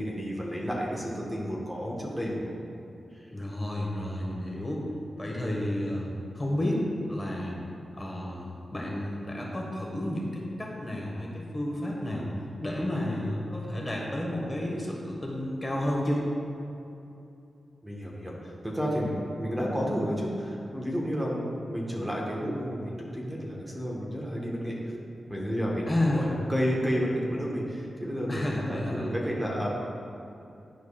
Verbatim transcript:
thì vẫn lấy lại cái sự tự tin vốn có trước đây. Rồi, rồi, mình hiểu. Vậy thì, ờ, không biết là, ờ, bạn đã có thử những cái cách nào hay cái phương pháp nào để mà có thể đạt tới một cái sự tự tin cao hơn chưa? Mình hiểu, mình hiểu. Thực ra thì mình mình đã có thử rồi chứ. Ví dụ như là mình trở lại cái bộ môn mình tự tin nhất là ngày xưa mình rất là hay đi văn nghệ. Bởi bây giờ mình, gọi là, À, cây cây văn nghệ của lớp mình, thì bây giờ mình, à, vậy hả? thử cái cách là, à